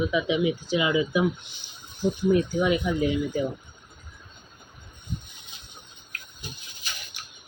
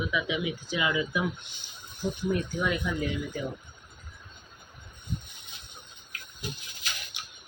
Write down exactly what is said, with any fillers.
त्या मेथीचे लाडू एकदम खूप मेथीवाले खाल्लेले मी तेव्हा.